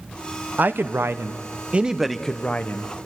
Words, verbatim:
I could ride him. Anybody could ride him.